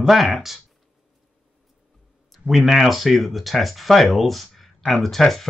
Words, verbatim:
that, we now see that the test fails, and the test